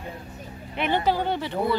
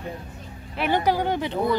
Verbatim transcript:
They look a little bit old.